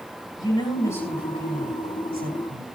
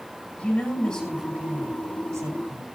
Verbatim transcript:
You know, Mister Dupuy, said